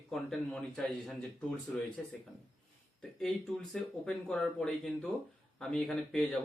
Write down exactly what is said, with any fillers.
Content monetization যে tools রয়েছে সেখানে। তো এই টুলসে ওপেন করার পরেই কিন্তু আমি এখানে পেয়ে যাব